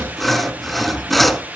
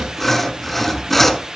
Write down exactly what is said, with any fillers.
(no speech)